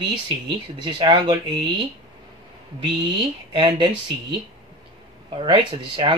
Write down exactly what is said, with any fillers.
B C. So this is angle A, B, and then C. Alright, so this is angle